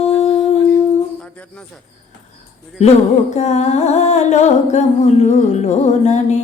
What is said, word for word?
లోకాలోకములు లోననే